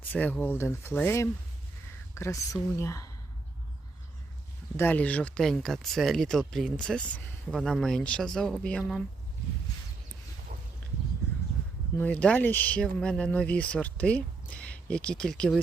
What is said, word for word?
Це Golden Flame, красуня. Далі жовтенька це Little Princess, вона менша за об'ємом. Ну і далі ще в мене нові сорти, які тільки